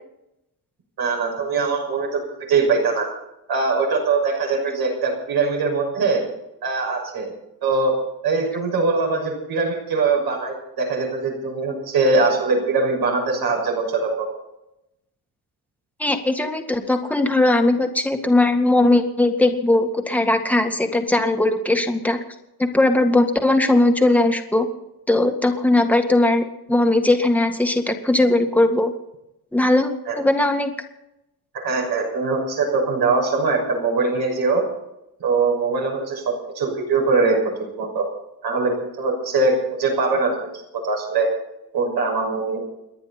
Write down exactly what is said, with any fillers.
না না, তুমি আমার মুভি তো খুঁজেই পাইতা না। আহ, ওটা তো দেখা যাবে যে একটা পিরামিডের মধ্যে আহ, আছে। তো এই তুমি তো বললা না যে পিরামিড কিভাবে বানায়, দেখা যেত যে তুমি হচ্ছে আসলে পিরামিড বানাতে সাহায্য করছো তখন। হ্যাঁ, এই জন্যই তো তখন ধরো আমি হচ্ছে তোমার মমি দেখবো কোথায় রাখা আছে, এটা জানবো লোকেশনটা। তারপর আবার বর্তমান সময় চলে আসবো। তো তখন আবার তোমার মমি যেখানে আছে সেটা খুঁজে বের করব। ভালো হ্যাঁ হবে না অনেক? হ্যাঁ হ্যাঁ, তুমি হচ্ছে তখন যাওয়ার সময় একটা মোবাইল নিয়ে যেও। তো মোবাইলে হচ্ছে সবকিছু ভিডিও করে রেখো ঠিক মতো, নাহলে কিন্তু হচ্ছে খুঁজে পাবে না তুমি ঠিক মতো আসলে কোনটা আমার মুভি।